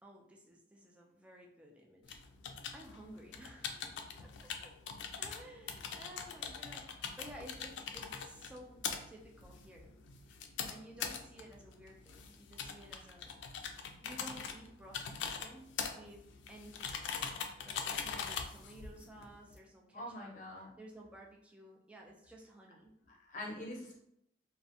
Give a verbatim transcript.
Oh, this is this is a very good image. I'm hungry. Oh my god. But yeah, it's, it's, it's so typical here. And you don't see it as a weird thing. You just see it as a... You don't eat broccoli chicken with anything. Like, there's no tomato sauce, there's no ketchup. Oh my god. There's no barbecue. Yeah, it's just honey. And it is